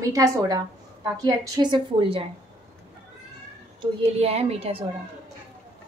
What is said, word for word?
मीठा सोडा ताकि अच्छे से फूल जाए। तो ये लिया है मीठा सोडा।